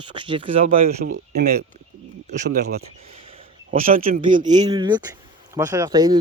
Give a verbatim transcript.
күч жеткизе албай ушул эме ошондой кылат. Ошон үчүн быйыл июльлүк, башка жакта